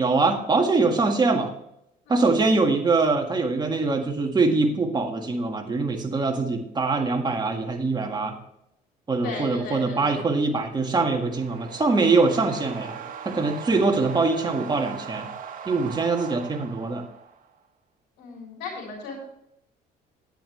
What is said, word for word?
有啊，保险有上限嘛。它首先有一个，它有一个那个就是最低不保的金额嘛，比如你每次都要自己搭两百啊，还是一百八，或者或者或者八或者一百，就下面有个金额嘛，上面也有上限的呀。它可能最多只能报一千五，报两千，你五千要自己要贴很多的。嗯，那你们最